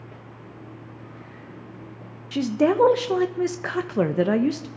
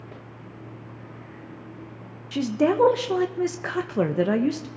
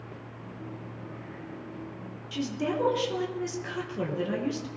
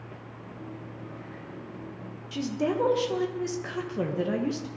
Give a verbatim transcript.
She's devilish like Miss Cutler that I used to